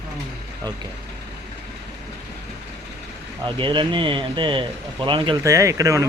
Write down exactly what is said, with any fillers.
Okay. ఆ గేదెలన్నీ అంటే పొలానికి వెళ్తాయా, ఇక్కడే ఉండి